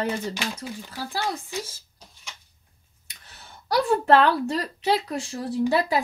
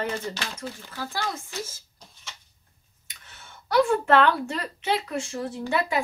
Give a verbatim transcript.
période bientôt du printemps aussi. On vous parle de quelque chose, d'une date